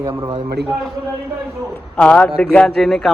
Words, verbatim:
ਅਮਰਵਾਦ ਮੜੀ ਆ ਡਿੱਗਾਂ ਚ ਇਹਨੇ